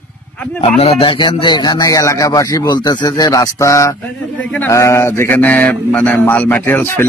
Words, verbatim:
আপনারা দেখেন যে এখানে এলাকাবাসী বলতেছে যে রাস্তা যেখানে মানে মাল ম্যাটেরিয়ালস